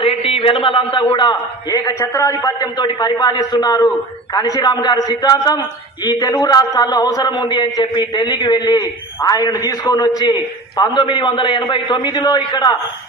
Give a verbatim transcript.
రెడ్డి వెనుమలంతా కూడా ఏక ఛత్రాధిపత్యంతో పరిపాలిస్తున్నారు. కాంశీరామ్ గారి సిద్ధాంతం ఈ తెలుగు రాష్ట్రాల్లో అవసరం ఉంది అని చెప్పి ఢిల్లీకి వెళ్లి ఆయనను తీసుకొని వచ్చి పంతొమ్మిది వందల ఎనభై తొమ్మిదిలో ఇక్కడ